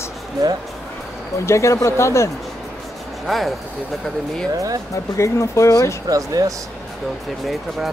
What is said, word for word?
É. Onde é que era pra estar, Dani? Ah, era pra ter ido na academia. É. Mas por que que não foi hoje? cinco para as dez. Eu terminei de trabalhar